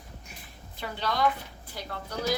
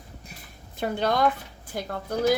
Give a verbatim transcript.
Turned it off, take off the lid.